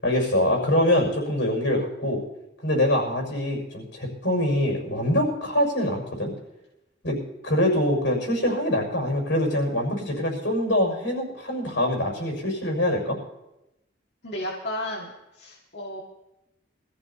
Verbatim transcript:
알겠어. 아, 그러면 조금 더 용기를 갖고. 근데 내가 아직 좀 제품이 완벽하지는 않거든? 근데 그래도 그냥 출시를 하게 날까? 아니면 그래도 그냥 완벽해질 때까지 좀 더 해놓, 한 다음에 나중에 출시를 해야 될까? 근데 약간 어